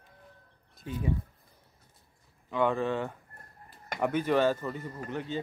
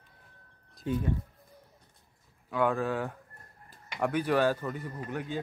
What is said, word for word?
ठीक है। और अभी जो है थोड़ी सी भूख लगी है,